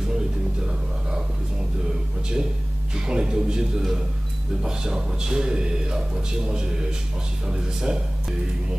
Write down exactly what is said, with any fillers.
J'ai été muté à la, à la prison de Poitiers. Du coup, on était obligé de, de partir à Poitiers. Et à Poitiers, moi, je suis parti faire des essais. Et ils m'ont